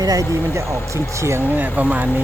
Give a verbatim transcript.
ไม่ได้ดีมันจะออกเฉียงๆประมาณนี้